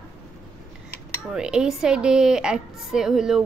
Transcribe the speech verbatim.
এই সাইডে আছে হলো